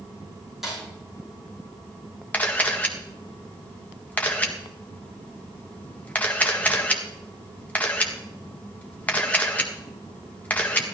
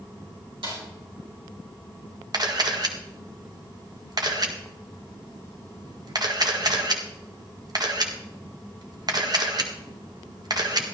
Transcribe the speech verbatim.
(no speech)